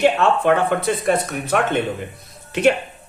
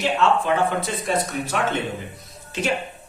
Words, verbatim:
ठीक है, आप फटाफट से इसका स्क्रीनशॉट ले लोगे। ठीक है,